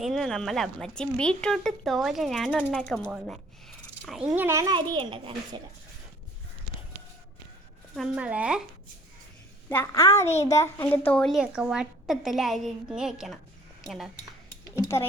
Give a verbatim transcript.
ഇന്ന് നമ്മൾ അമ്മച്ചി ബീട്രൂട്ട് തോരനാണ് ഉണ്ടാക്കാൻ പോകുന്നത്. ഇങ്ങനെയാണ് അരിയേണ്ട കാണിച്ചത്. നമ്മൾ ആദ്യം ഇത് അതിൻ്റെ തോലിയൊക്കെ വട്ടത്തിൽ അരിഞ്ഞ് വെക്കണം. കണ്ടോ, ഇത്രയും